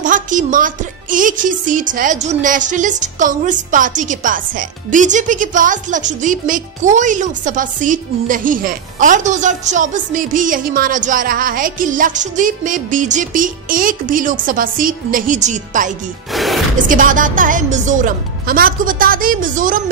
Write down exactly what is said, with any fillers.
सभा की मात्र एक ही सीट है जो नेशनलिस्ट कांग्रेस पार्टी के पास है। बीजेपी के पास लक्षद्वीप में कोई लोकसभा सीट नहीं है और दो हज़ार चौबीस में भी यही माना जा रहा है कि लक्षद्वीप में बीजेपी एक भी लोकसभा सीट नहीं जीत पाएगी। इसके बाद आता है मिजोरम। हम आपको बता दें, मिजोरम